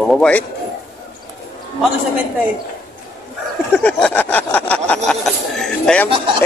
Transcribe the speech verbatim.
Mabait? Baka seventy. Ay,